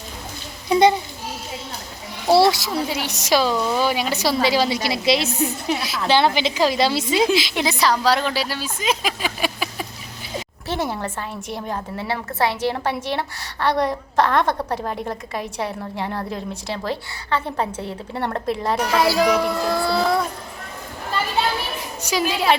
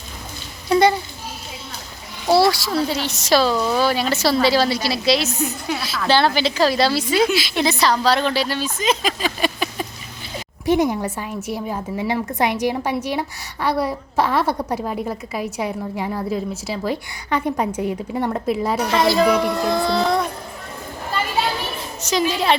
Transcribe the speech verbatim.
എന്താണ്? ഓ സുന്ദരി ഷോ, ഞങ്ങളുടെ സുന്ദരി വന്നിരിക്കുന്ന ഗൈസ്. ഇതാണ് അപ്പം എൻ്റെ കവിത മിസ്, എൻ്റെ സാമ്പാർ കൊണ്ടുവരുന്ന മിസ്. പിന്നെ ഞങ്ങൾ സൈൻ ചെയ്യുമ്പോൾ ആദ്യം തന്നെ നമുക്ക് സൈൻ ചെയ്യണം, പഞ്ച് ചെയ്യണം. ആ ആ വക പരിപാടികളൊക്കെ കഴിച്ചായിരുന്നു. ഞാനും അതിൽ ഒരുമിച്ചിട്ട് പോയി ആദ്യം പഞ്ച് ചെയ്തു. പിന്നെ നമ്മുടെ പിള്ളേരെ സുന്ദരി